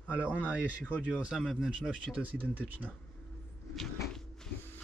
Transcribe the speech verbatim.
ale ona, jeśli chodzi o same wnętrzności, to jest identyczna.